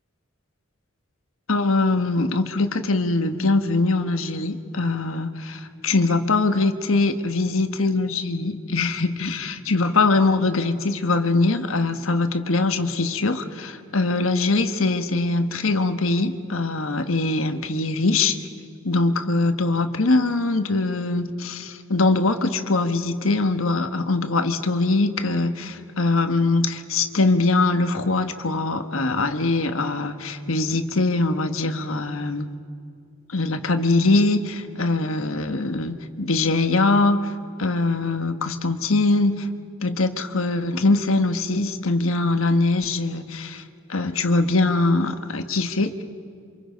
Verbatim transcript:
Hem, en tous les cas, tu es le bienvenu en Algérie. Heu, tu ne vas pas regretter visiter l'Algérie. Tu vas pas vraiment regretter, tu vas venir, heu, ça va te plaire, j'en suis sûre. Heu, l'Algérie, c'est c'est un très grand pays, heu, et un pays riche. Donc, heu, tu auras plein de d'endroits que tu pourras visiter, endroits endroits historiques, heu, hem, si tu aimes bien le froid, tu pourras, heu, aller, heu, visiter, on va dire, hem, la Kabylie, heu, Béjaïa, heu, Constantine, peut-être, heu, Tlemcen aussi, si tu aimes bien la neige, heu, tu vas bien, heu, kiffer.